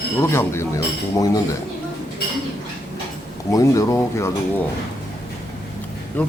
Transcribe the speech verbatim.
요렇게 하면 되겠네요. 여기 구멍 있는데 구멍 있는데 요렇게 해가지고